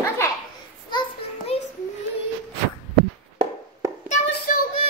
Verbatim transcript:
Okay, let's release me. That was so good.